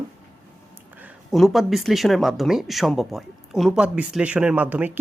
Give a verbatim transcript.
অনুপাত বিশ্লেষণের মাধ্যমে সম্ভব হয়। অনুপাত বিশ্লেষণের মাধ্যমে